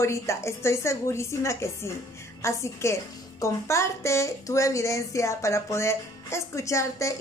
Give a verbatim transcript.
Ahorita estoy segurísima que sí. Así que comparte tu evidencia para poder escucharte